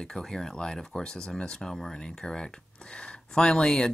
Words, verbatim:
Coherent light, of course, is a misnomer and incorrect. Finally,